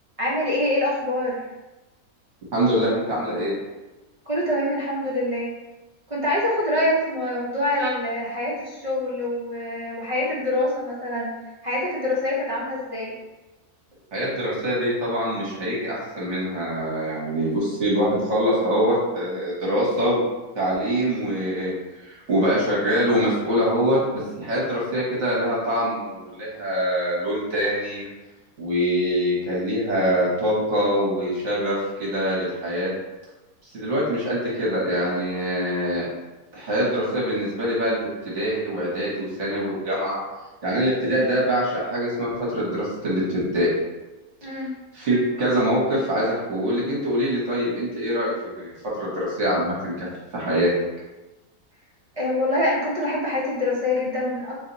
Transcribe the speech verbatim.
عامل ايه ايه الاخبار؟ الحمد لله، انت عامله ايه؟ كله تمام الحمد لله. كنت عايزه اخد رايك في موضوع ال- حياه الشغل و- وحياه الدراسه مثلا. حياتك الدراسيه كانت عامله ازاي؟ الحياه الدراسيه دي طبعا مش هيجي احسن منها. يعني بصي، الواحد خلص اهوت آه، دراسه وتعليم و... وبقى شغال ومسؤول اهوت. بس الحياه الدراسيه كده لها طعم ولها لون تاني، وكان ليها طاقه وشغف كده للحياه. بس دلوقتي مش قد كده يعني. آه، الحياة الدراسية بالنسبة لي بقى الابتدائي وإعدادي وثانوي والجامعة. يعني أنا الابتدائي ده بعشق حاجة اسمها فترة دراسة الابتدائي. امم في كذا موقف عايز أحكيه لك. أنت قولي لي، طيب أنت إيه رأيك في الفترة الدراسية عامة كف- في حياتك؟ أه والله انا كنت بحب حياتي الدراسيه جدا، ومن